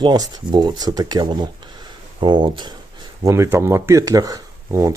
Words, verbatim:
пласт, бо це таке воно. От. Вони там на петлях. От.